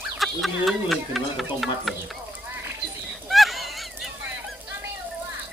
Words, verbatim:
เนื้อเลยขึ้นมาก็ต้องมัดเลย